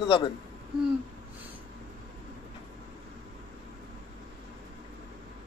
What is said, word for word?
যাবেন হুম